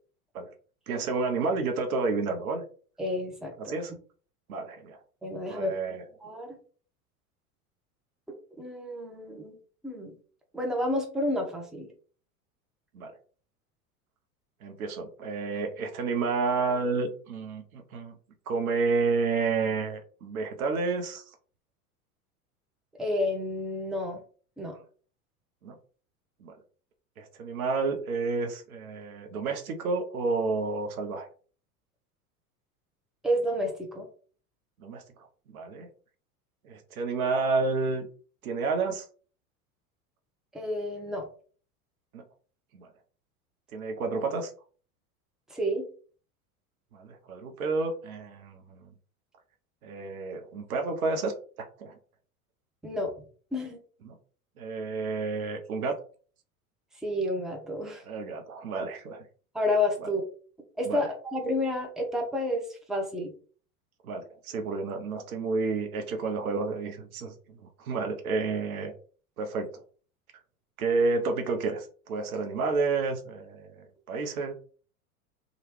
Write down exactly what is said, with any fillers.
Vale. Piensa en un animal y yo trato de adivinarlo, ¿vale? Exacto. ¿Así es? Vale, genial. Bueno, déjame eh... mm, hmm. Bueno, vamos por una fácil. Vale. Empiezo. Eh, este animal mm, mm, come vegetales. Eh, no, no. No. Vale. Este animal es eh, doméstico o salvaje. Es doméstico. Doméstico, vale. Este animal tiene alas. Eh, no. No, vale. ¿Tiene cuatro patas? Sí. Vale, cuadrúpedo. Eh, eh, ¿Un perro puede ser? No. No. Eh, ¿Un gato? Sí, un gato. Un gato, vale, vale. Ahora vas vale. tú. Esta, vale. La primera etapa es fácil. Vale, sí, porque no, no estoy muy hecho con los juegos de vida. Vale, eh, perfecto. ¿Qué tópico quieres? Puede ser animales, eh, países.